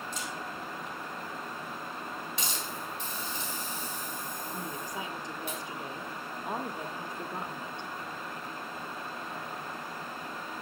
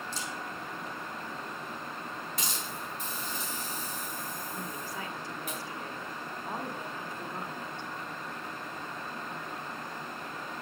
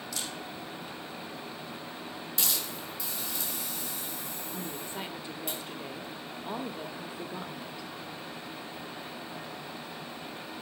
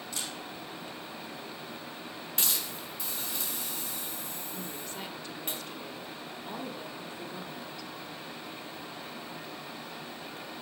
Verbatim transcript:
In the excitement of yesterday, Oliver had forgotten it.